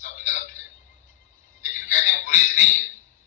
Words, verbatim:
सब गलत है, लेकिन कहने में गुरेज नहीं है।